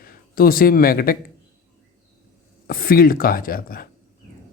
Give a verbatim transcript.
तो उसे magnetic field कहा जाता है।